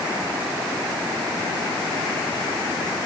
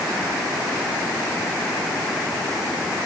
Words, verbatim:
(no speech)